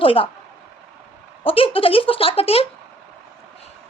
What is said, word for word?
होएगा। ओके, तो चलिए इसको स्टार्ट करते हैं।